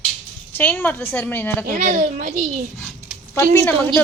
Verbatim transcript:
Chain மாற்ற ceremony நடக்குது. என்னது ஒரு மாதிரி பப்பி நம்ம கிட்ட